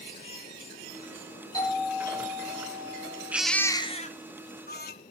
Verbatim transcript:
(no speech)